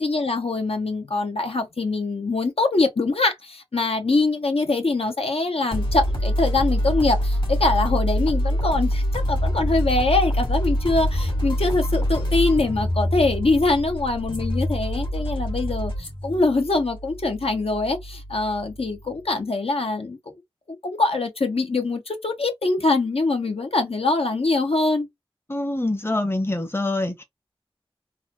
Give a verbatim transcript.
Tuy nhiên là hồi mà mình còn đại học thì mình muốn tốt nghiệp đúng hạn, mà đi những cái như thế thì nó sẽ làm chậm cái thời gian mình tốt nghiệp. Với cả là hồi đấy mình vẫn còn chắc là vẫn còn hơi bé ấy, cảm giác mình chưa mình chưa thực sự tự tin để mà có thể đi ra nước ngoài một mình như thế. Tuy nhiên là bây giờ cũng lớn rồi và cũng trưởng thành rồi ấy, ờ, thì cũng cảm thấy là cũng cũng cũng, gọi là, chuẩn bị được một chút chút ít tinh thần, nhưng mà mình vẫn cảm thấy lo lắng nhiều hơn. Ừm, rồi, mình hiểu rồi.